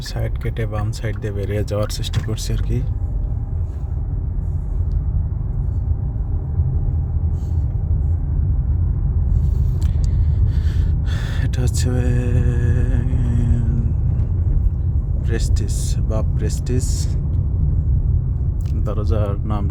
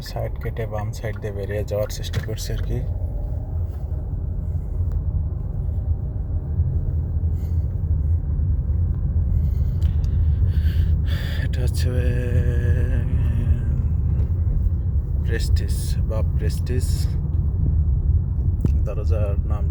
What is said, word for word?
Side কেটে বাম side দিয়ে বেরিয়ে যাওয়ার চেষ্টা করছি আর কি। এটা হচ্ছে প্রেস্টিজ বা প্রেস্টিজ দরজার নাম